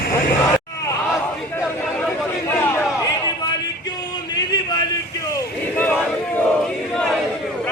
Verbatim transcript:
നീതി പാലിക്കൂ നീതി പാലിക്കൂ